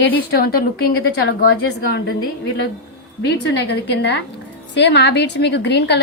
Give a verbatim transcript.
Lady stone తో looking అయితే చాలా గార్జియస్ గా ఉంటుంది. వీటిలో బీడ్స్ ఉన్నాయి కదా కింద, సేమ్ ఆ బీడ్స్ మీకు గ్రీన్ కలర్